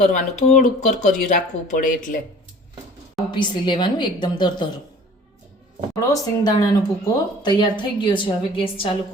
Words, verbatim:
કરવાનું, થોડુંક કરકરિયું રાખવું પડે એટલે પીસી લેવાનું એકદમ દરદરું. આપણો સિંગદાણાનો ભૂકો તૈયાર થઈ ગયો છે. હવે ગેસ ચાલુ